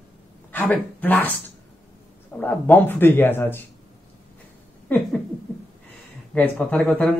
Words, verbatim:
Have a blast. बम फुटे गया आज गाइस कथार कथार